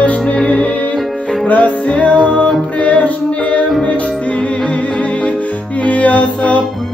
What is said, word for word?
Para sempre as minhas mечты, я